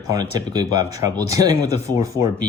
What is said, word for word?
Opponent typically will have trouble dealing with the four four B